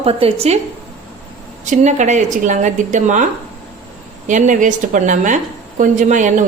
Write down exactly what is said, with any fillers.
பற்ற வச்சு சின்ன கடாய் வச்சுக்கலாங்க. திட்டமாக எண்ணெய் வேஸ்ட் பண்ணாமல் கொஞ்சமாக எண்ணெய்